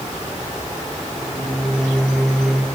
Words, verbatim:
(no speech)